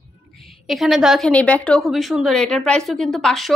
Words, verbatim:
এখানে দেখেন এই ব্যাগটাও খুবই সুন্দর, এটার প্রাইসও কিন্তু পাঁচশো